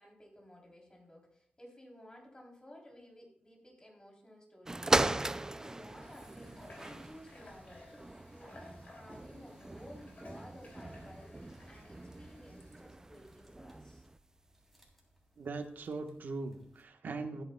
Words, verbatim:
can pick a motivation book. If we want comfort, we, we, we pick emotional stories. If we want upliftment, we choose stronger. Having a whole wall of advice and experience just waiting for us. That's so true. And